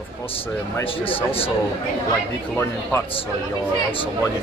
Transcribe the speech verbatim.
Of course, uh, match is also like big learning part, so you're also learning